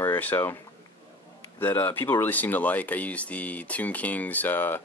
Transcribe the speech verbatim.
or so that uh, people really seem to like. I use the Tomb King's uh,